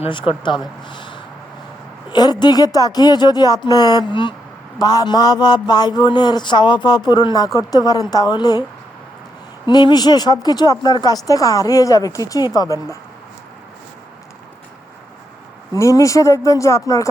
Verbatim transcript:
মানুষ করতে হবে। এর দিকে তাকিয়ে যদি আপনি মা বাপ ভাই বোনের চাওয়া পাওয়া পূরণ না করতে পারেন, তাহলে নিমিষে সব কিছু আপনার কাছ থেকে হারিয়ে যাবে, কিছুই পাবেন না। নিমিষে দেখবেন যে আপনার